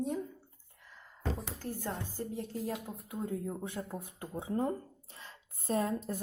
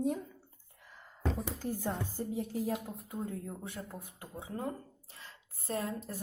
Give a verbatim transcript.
Отакий засіб, який я повторюю уже повторно, це